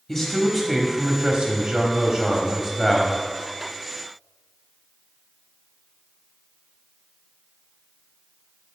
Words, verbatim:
He still abstained from addressing Jean Valjean as thou.